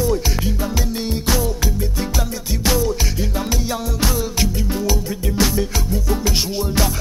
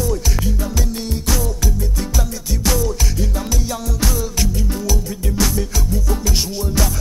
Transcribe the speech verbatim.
In a mini club, give me the glamity road. In a me young girl, give me more rhythm, me move up my shoulder.